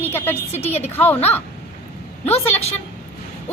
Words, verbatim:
Capacity ये दिखाओ ना, नो सिलेक्शन।